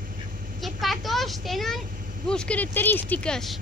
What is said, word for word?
E a patois tenen duas características.